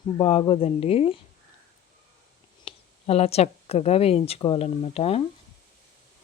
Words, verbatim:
బాగోదండి. అలా చక్కగా వేయించుకోవాలన్నమాట.